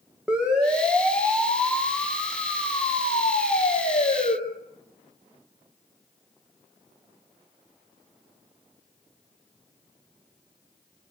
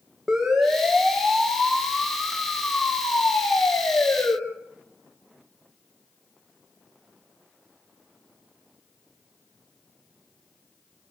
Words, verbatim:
(no speech)